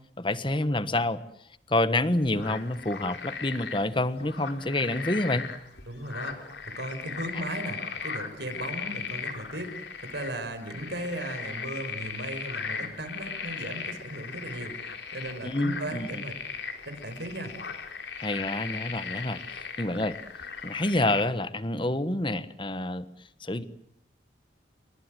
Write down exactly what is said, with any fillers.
Và phải xem làm sao, coi nắng nhiều hông, nó phù hợp lắp pin mặt trời hay không, nếu không sẽ gây lãng phí á bạn. Đúng rồi đó, phải coi cái hướng mái nè, cái độ che bóng, rồi coi cái thời tiết. Thực ra là những cái, a, ngày mưa mà nhiều mây hay là ngày rất nắng đó, nó giảm cái sản lượng rất là nhiều, cho nên là tính Ừm, toán để ừm. mà tránh lãng phí nha. Hay quá, nhớ rồi, nhớ rồi. Nhưng bạn ơi, nãy giờ á là ăn uống nè, ờ, sử